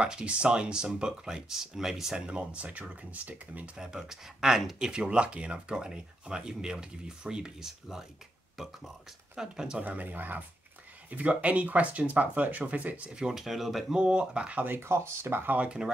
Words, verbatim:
actually sign some book plates and maybe send them on so children can stick them into their books. And if you're lucky and I've got any, I might even be able to give you freebies like bookmarks. That depends on how many I have. If you've got any questions about virtual visits, if you want to know a little bit more about how they cost, about how I can arrange